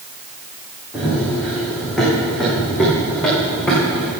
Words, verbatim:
(no speech)